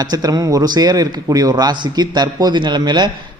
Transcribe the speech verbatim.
நட்சத்திரமும் ஒரு சேர இருக்கக்கூடிய ஒரு ராசிக்கு தற்போதைய நிலைமையில